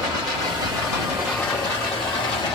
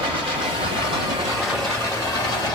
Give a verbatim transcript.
(no speech)